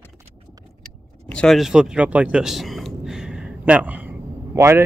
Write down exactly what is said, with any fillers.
So I just flipped it up like this. Now, why did